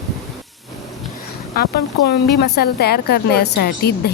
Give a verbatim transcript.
आपण कोळंबी मसाला तयार करण्यासाठी